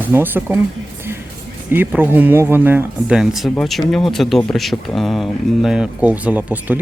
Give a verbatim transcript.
з носиком. І прогумоване денце бачу в нього. Це добре, щоб не ковзала по столі.